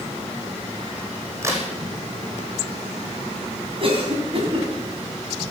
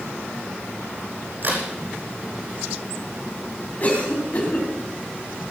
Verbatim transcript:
(no speech)